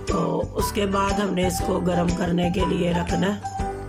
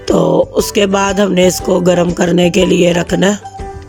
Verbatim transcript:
तो उसके बाद हमने इसको गर्म करने के लिए रखना है।